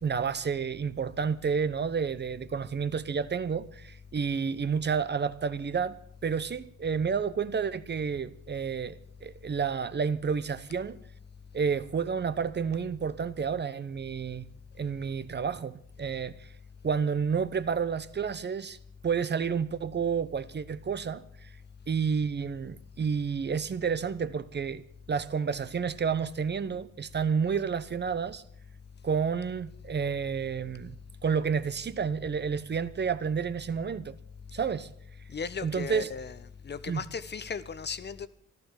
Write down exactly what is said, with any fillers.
una base importante, ¿no? de, de- de conocimientos que ya tengo y, y mucha adaptabilidad, pero sí, eh, me he dado cuenta de que eh, eh, la, la improvisación eh, juega una parte muy importante ahora en mi, en mi trabajo. Eh, cuando no preparo las clases, puede salir un poco cualquier cosa y, y es interesante porque las conversaciones que vamos teniendo están muy relacionadas con, eh, con lo que necesita el, el estudiante aprender en ese momento, ¿sabes? Y es lo que, Entonces, lo que más te fija el conocimiento